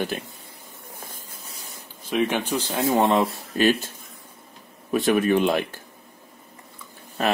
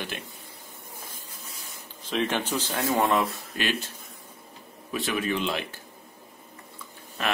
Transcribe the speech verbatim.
setting. So you can choose any one of it, whichever you like.